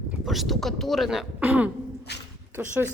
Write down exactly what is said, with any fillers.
поштукатурене, то щось